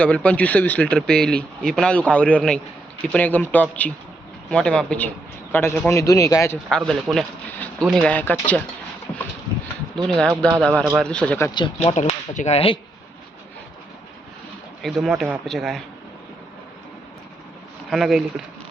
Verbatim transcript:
Double पंचवीस सव्वीस litre पेली. ही पण अजून खावरीवर नाही. ही पण एकदम टॉपची मोठ्या मापाची काढायच्या. कोणी दोन्ही गायाच्या अर्धाल्या कोण्या दोन्ही गाया कच्च्या. दोन्ही गाया दहा दहा बारा बारा दिवसाच्या कच्च्या मोठ्या मापाच्या गाय आहे. एकदम मोठ्या मापाच्या गाय. हा ना गाईल इकडे.